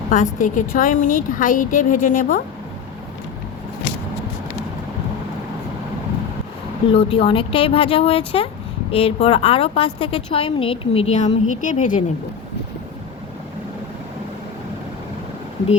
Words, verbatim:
পাঁচ থেকে ছয় মিনিট হাই হিটে ভেজে নেব। লতি অনেকটাই ভাজা হয়েছে, এরপর আরও পাঁচ থেকে ছয় মিনিট মিডিয়াম হিটে ভেজে নেব।